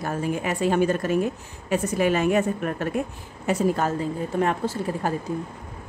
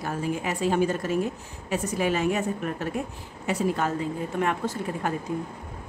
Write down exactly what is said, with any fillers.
निकाल देंगे। ऐसे ही हम इधर करेंगे, ऐसे सिलाई लाएंगे, ऐसे पलट करके ऐसे निकाल देंगे। तो मैं आपको सिल के दिखा देती हूँ।